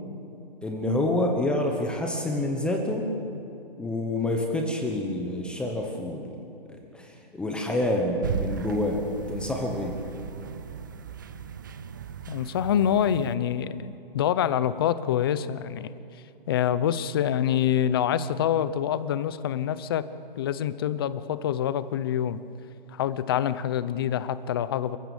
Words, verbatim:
ان هو يعرف يحسن من ذاته وما يفقدش الشغف والحياه من جواه، تنصحه بايه؟ انصحه ان هو يعني يدور على علاقات كويسة يعني. يا بص يعني لو عايز تطور تبقى افضل نسخة من نفسك لازم تبدأ بخطوة صغيرة كل يوم. حاول تتعلم حاجة جديدة حتى لو حاجة